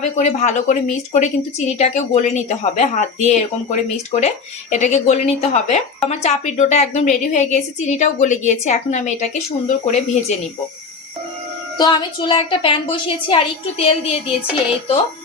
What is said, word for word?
করে ভালো করে মিক্সড করে কিন্তু চিনিটাকে গলে নিতে হবে, হাত দিয়ে এরকম করে মিক্সড করে এটাকে গলে নিতে হবে। আমার চাপড়ির ডোটা একদম রেডি হয়ে গিয়েছে, চিনিটাও গলে গিয়েছে। এখন আমি এটাকে সুন্দর করে ভেজে নিব। তো আমি চুলা একটা প্যান বসিয়েছি আর একটু তেল দিয়ে দিয়েছি। এই তো